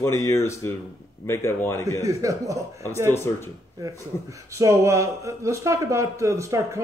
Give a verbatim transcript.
twenty years to make that wine again. yeah, well, I'm still yeah, searching. Excellent. So uh, let's talk about uh, the Start